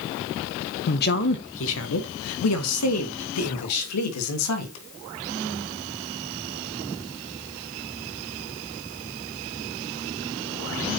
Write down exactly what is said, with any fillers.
John, he shouted, we are saved. The English fleet is in sight.